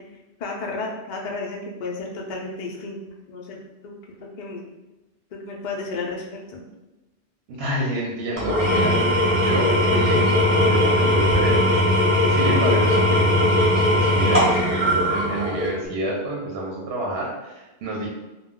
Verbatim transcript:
cada carrera, cada carrera dice que puede ser totalmente distinta. No sé, tú qué, tú qué, tú qué me puedes decir al respecto. Dale, entiendo. Mira, yo pienso diferente. Sin embargo, son métodos distintos. Digamos, en, en mi universidad, cuando empezamos a trabajar, nos